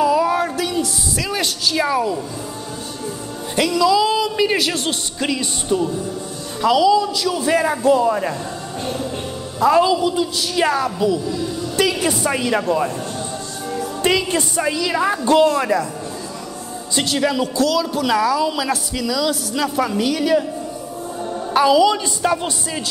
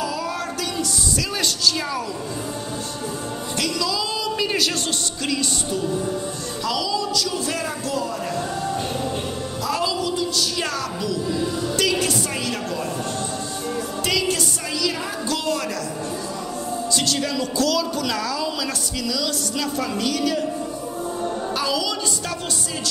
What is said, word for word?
ordem celestial, em nome de Jesus Cristo. Aonde houver agora algo do diabo, tem que sair agora, tem que sair agora. Se tiver no corpo, na alma, nas finanças, na família, aonde está você?